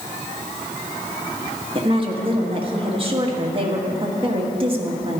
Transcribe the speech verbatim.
It mattered little that he had assured her they would play very dismal plays.